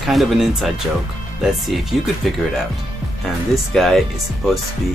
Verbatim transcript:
Kind of an inside joke. Let's see if you could figure it out. And this guy is supposed to be